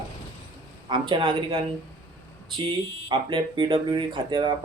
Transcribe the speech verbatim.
आमच्या नागरिकांची आपल्या पी डब्ल्यू डी खात्याला